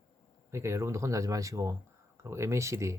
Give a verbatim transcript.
그러니까 여러분도 혼자 하지 마시고, 그리고 엠에이씨디